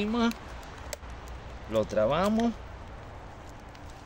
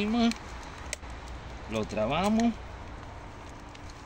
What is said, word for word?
Lo trabamos.